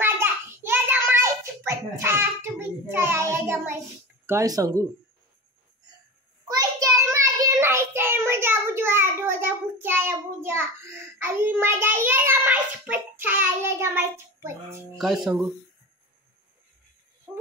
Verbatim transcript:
काय सांगू काय सांगू